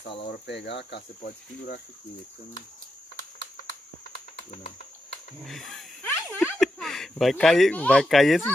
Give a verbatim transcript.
Tá, na hora de pegar, cara, você pode pendurar a chuteira. Você não... não. Vai cair, vai cair esse